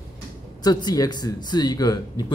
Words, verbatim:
这 G X 是一个你不